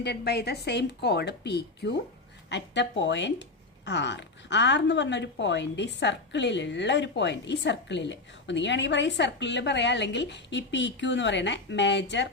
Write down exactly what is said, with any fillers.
by the same chord P Q at the point R. R എന്ന് പറഞ്ഞ ഒരു point ഈ സർക്കിളിലുള്ള ഒരു പോയിന്റ് ഈ സർക്കിളിൽ ഒന്നുകിൽ വേണമെങ്കിൽ പറയാം ഈ സർക്കിളിൽ പറയാം അല്ലെങ്കിൽ ഈ പി ക്യൂ എന്ന് പറയുന്ന മേജർ